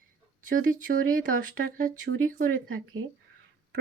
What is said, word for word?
যদি চোরে দশ টাকা চুরি করে থাকে